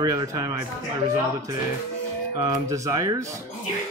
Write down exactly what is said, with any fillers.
Every other time I, I resolved it today. Um, desires.